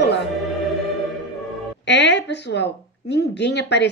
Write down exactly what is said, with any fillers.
É, pessoal, ninguém apareceu.